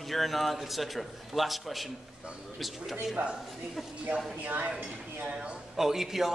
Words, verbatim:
you're not, et cetera. Last question, Mister What do you think about? Do you think E L P I or E P I L? Oh, E P L